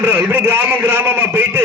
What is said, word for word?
இப்படி கிராமம் கிராமமா போயிட்டு